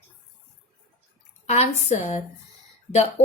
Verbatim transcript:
Answer: the